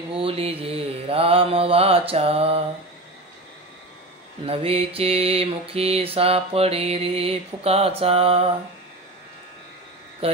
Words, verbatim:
बोलिजे राम वाचा, नवेचे मुखी सापडे रे फुकाचा।